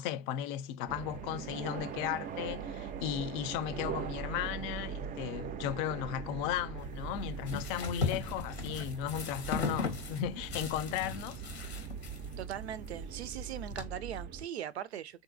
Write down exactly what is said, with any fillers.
sé, ponele si capaz vos conseguís dónde quedarte y, y yo me quedo con mi hermana, este, yo creo que nos acomodamos, ¿no? Mientras no sea muy lejos, así no es un trastorno encontrarnos. Totalmente, sí, sí, sí, me encantaría. Sí, aparte yo